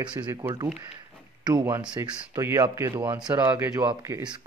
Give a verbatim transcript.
X is equal to to one six. तो ये आपके दो आंसर आ गए जो आपके इस